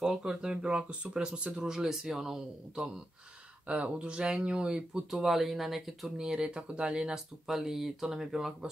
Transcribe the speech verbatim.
folklor, to mi je bilo onako super, da smo se družili svi ono u tom uh, udruženju i putovali i na neke turnire i tako dalje i nastupali i to nam je bilo onako baš